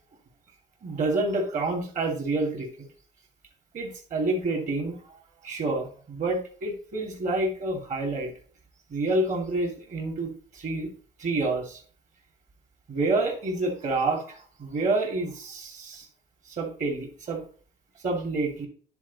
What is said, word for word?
doesn't count as real cricket. It's alligating, sure, but it feels like a highlight. Real compressed into three three hours. Where is the craft? Where is subtlety? Sub subtlety?